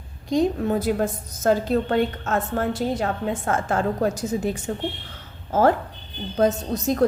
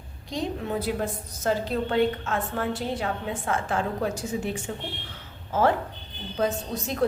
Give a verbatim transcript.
कि मुझे बस सर के ऊपर एक आसमान चाहिए जहाँ मैं तारों को अच्छे से देख सकूं, और बस उसी को